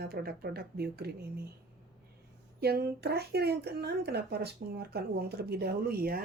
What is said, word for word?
produk-produk BioGreen ini. Yang terakhir, yang keenam, kenapa harus mengeluarkan uang terlebih dahulu ya?